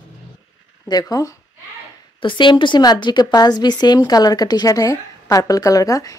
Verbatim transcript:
देखो, तो same to same ADRI के पास भी सेम कलर का टी शर्ट है, पर्पल कलर का।